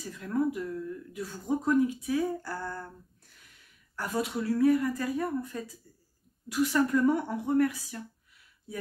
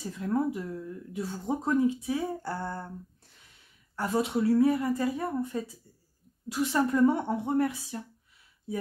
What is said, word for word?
c'est vraiment de, de vous reconnecter à, à votre lumière intérieure, en fait, tout simplement en remerciant.